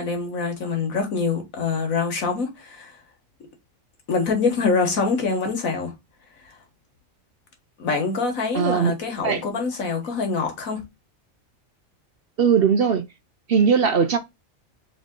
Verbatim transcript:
đem ra cho mình rất nhiều uh, rau sống. Mình thích nhất là rau sống khi ăn bánh xèo. Bạn có thấy Ờ, là cái hậu vậy của bánh xèo có hơi ngọt không? ừ đúng rồi. Hình như là ở trong